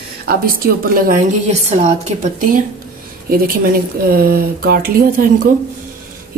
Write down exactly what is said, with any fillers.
अब इसके ऊपर लगाएंगे ये सलाद के पत्ते हैं। ये देखिए मैंने आ, काट लिया था इनको।